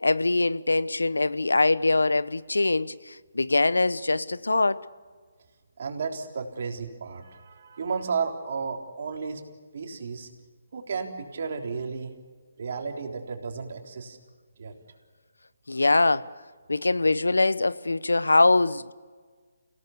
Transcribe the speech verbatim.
Every intention, every idea, or every change began as just a thought. And that's the crazy part. Humans are uh, only species who can picture a really reality that doesn't exist yet. Yeah, we can visualize a future house